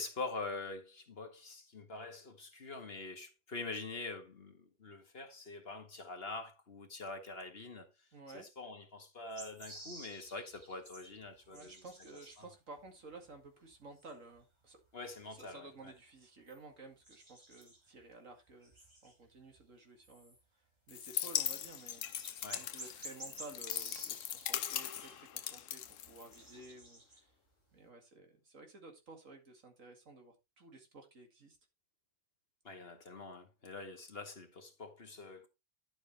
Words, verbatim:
Sports, heu, qui moi qui s qui me paraissent obscurs, mais je peux imaginer, hem, le faire, c'est par exemple tir à l'arc ou tir à la carabine. C'est des Ouais. sports, on n'y pense pas d'un coup, mais c'est vrai que ça pourrait être original, tu vois, Ouais, de je pense juste que je pense que par contre ceux-là, c'est un peu plus mental, heu, ça Ouais, c'est ça mental, ça doit ouais, demander ouais. du physique également quand même, parce que je pense que tirer à l'arc, heu, en continu, ça doit jouer sur, heu, les épaules, on va dire, mais Ouais. ça doit être très mental, heu, faut se concentrer, très, très concentré pour pouvoir viser ou mais ouais, c'est c'est vrai que c'est d'autres sports, c'est vrai que c'est intéressant de voir tous les sports qui existent. Ouais, il y en a tellement, hein et là, il y a là, c'est pour sports plus, heu